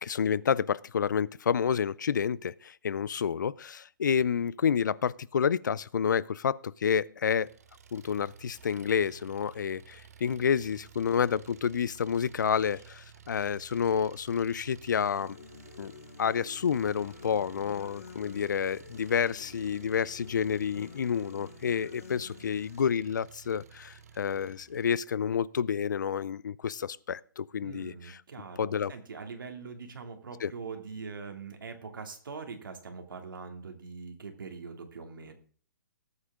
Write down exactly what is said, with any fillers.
che son diventate particolarmente famose in Occidente e non solo. Ehm, quindi la particolarità secondo me col fatto che è appunto un artista inglese, no, e gli inglesi secondo me dal punto di vista musicale, ehm, sono sono riusciti a mhmm, a riassumere un po', no, come dire, diversi diversi generi in uno e e penso che i Gorillaz, ehm, s riescano molto bene, no, in in questo aspetto, quindi Mh, un po' chiaro. della Senti, a livello diciamo sì. proprio di, ehm, epoca storica stiamo parlando di che periodo più o meno?